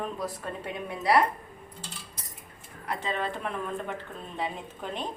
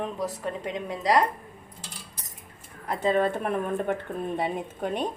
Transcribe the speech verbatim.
నూనె పోసుకొని పెనం మీద ఆ తర్వాత మనం వండ పట్టుకున్న దాన్ని ఎత్తుకొని